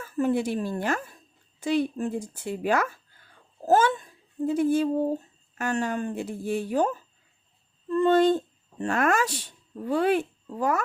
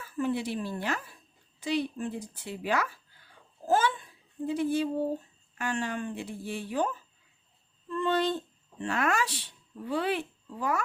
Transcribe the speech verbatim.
menjadi minyak, ti menjadi cebia, on menjadi yewo, ana menjadi yeyo, my, nash, вы, ва.